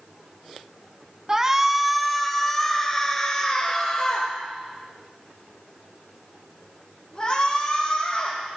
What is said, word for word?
(no speech)